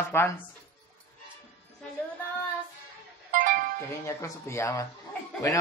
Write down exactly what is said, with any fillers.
Fans. Saludos. Qué genial con su pijama. Bueno.